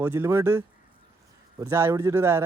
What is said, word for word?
കോച്ചിൽ പോയിട്ട് ഒരു ചായ കുടിച്ചിട്ട് നേരെ